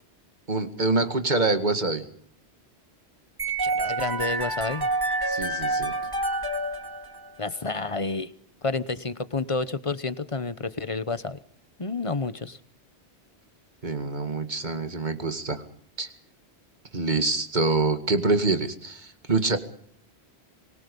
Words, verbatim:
Un- una cuchara de wasabi. Cucharada grande de wasabi. Sí, sí, sí. Wasabi. cuarenta y cinco punto ocho por ciento también prefiere el wasabi. Mm, no muchos. Sí, no mucho, a mí sí me gusta. Listo. ¿Qué prefieres? Luchar.